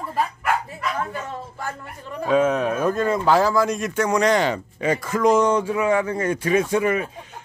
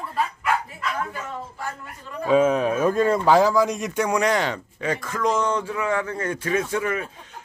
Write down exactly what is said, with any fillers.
예, 여기는 마야만이기 때문에 예, 클로즈라는 드레스를